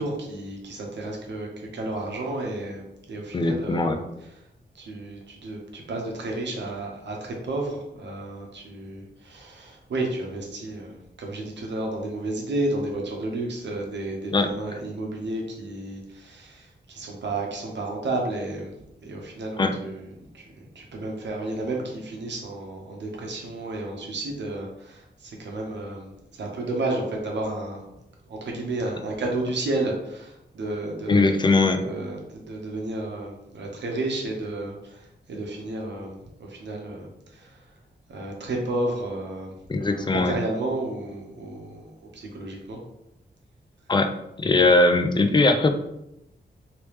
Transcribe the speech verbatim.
qui, qui s'intéressent que, que- qu'à leur argent et, et au final, euh, Exactement, ouais. tu, tu, de- tu passes de très riche à, à très pauvre. Euh, tu, oui, tu investis, euh, comme j'ai dit tout à l'heure, dans des mauvaises idées, dans des voitures de luxe, euh, des, des Ouais, biens immobiliers qui qui sont pas, qui sont pas rentables et, et au final, ouais, ouais. tu, tu, tu peux même faire. Il y en a même qui finissent en, en dépression et en suicide. euh, C'est quand même, euh, c'est un peu dommage en fait d'avoir un, entre guillemets, un, un cadeau du ciel de, de, Exactement, ouais. de, de- de devenir euh, voilà, très riche et de, et de finir euh, au final euh, euh, très pauvre euh, euh, Exactement, ouais. matériellement ou, ou- ou psychologiquement. Ouais. Et, euh, et puis après,